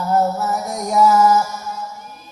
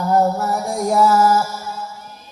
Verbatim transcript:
Amen.